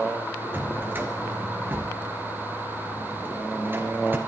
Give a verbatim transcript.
(no speech)